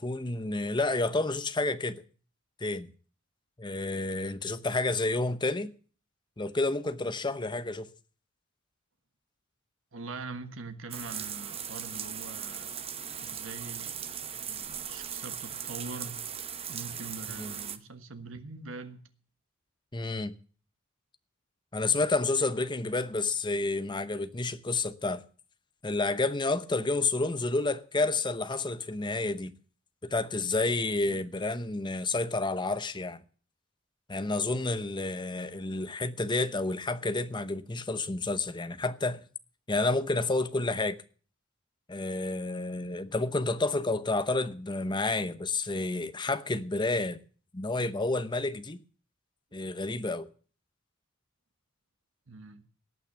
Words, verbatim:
كون لا يعتبر ما شفتش حاجة كده تاني. آه، انت شفت حاجة زيهم تاني؟ لو كده ممكن ترشح لي حاجة اشوف. والله أنا ممكن نتكلم عن الحوار اللي هو ازاي الشخصية بتتطور. ممكن مسلسل بريكنج باد. امم انا سمعت عن مسلسل بريكنج باد بس ما عجبتنيش القصة بتاعته. اللي عجبني اكتر جيم اوف ثرونز لولا الكارثة اللي حصلت في النهاية دي، بتاعت ازاي بران سيطر على العرش يعني. لان اظن ال- الحتة ديت او الحبكة ديت ما عجبتنيش خالص في المسلسل يعني. حتى يعني انا ممكن افوت كل حاجة. آه، انت ممكن تتفق او تعترض معايا، بس آه، حبكة براد ان هو يبقى هو الملك دي آه، غريبة قوي. مم.